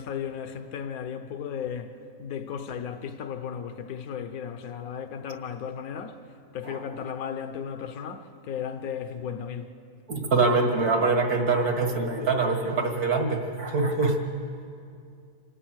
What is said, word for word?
estadio en el G C me daría un poco de, de cosa, y el artista, pues bueno, pues que piense lo que quiera. O sea, a la hora de cantar mal, de todas maneras, prefiero cantarla mal delante de una persona que delante de cincuenta mil. Totalmente, me voy a poner a cantar una canción de Gitana, a ver si me parece delante.